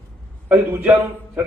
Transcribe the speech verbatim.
ਅਸੀਂ ਦੂਜਿਆਂ ਨੂੰ